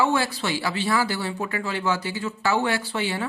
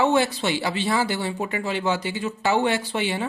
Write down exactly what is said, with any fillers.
tau x Y, अब यहाँ देखो इंपॉर्टेंट वाली बात है कि जो टाउ एक्स वाई है ना